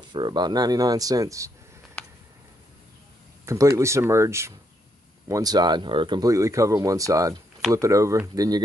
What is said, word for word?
for about ninety-nine cents. Completely submerge one side, or completely cover one side. Flip it over, then you're